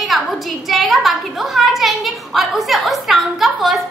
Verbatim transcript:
वो जीत जाएगा, बाकी दो हार जाएंगे और उसे उस राउंड का फर्स्ट